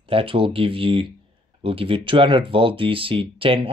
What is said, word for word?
that will give you will give you two hundred volt D C, ten